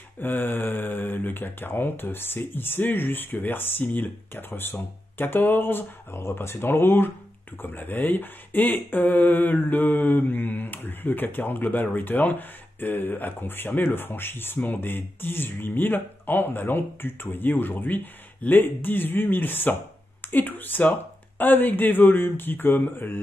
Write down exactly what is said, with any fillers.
Euh, le C A C quarante s'est hissé jusque vers six mille quatre cent quatorze, avant de repasser dans le rouge, tout comme la veille, et euh, le, le C A C quarante Global Return euh, a confirmé le franchissement des dix-huit mille en allant tutoyer aujourd'hui les dix-huit mille cent. Et tout ça avec des volumes qui, comme